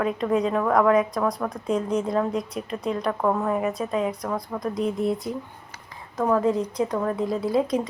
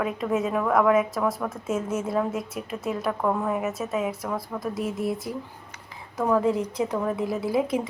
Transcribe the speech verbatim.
পর একটু ভেজে নেব। আবার এক চামচ মতো তেল দিয়ে দিলাম, দেখছি একটু তেলটা কম হয়ে গেছে তাই এক চামচ মতো দিয়ে দিয়েছি। তোমাদের ইচ্ছে তোমরা দিলে দিলে, কিন্তু